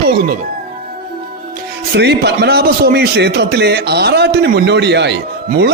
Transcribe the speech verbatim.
പോകുന്നത്. ശ്രീ പത്മനാഭസ്വാമി ക്ഷേത്രത്തിലെ ആറാട്ടിന് മുന്നോടിയായി മുള